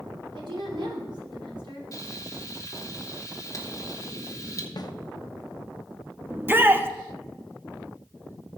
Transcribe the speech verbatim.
I do not know, said the master.